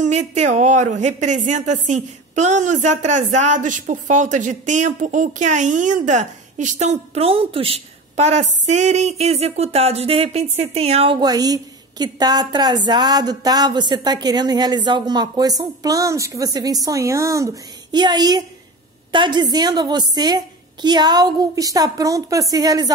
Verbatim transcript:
Um meteoro representa, assim, planos atrasados por falta de tempo ou que ainda estão prontos para serem executados. De repente você tem algo aí que está atrasado, tá? Você está querendo realizar alguma coisa, são planos que você vem sonhando, e aí está dizendo a você que algo está pronto para se realizar.